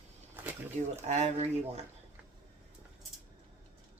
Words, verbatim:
You can do whatever you want.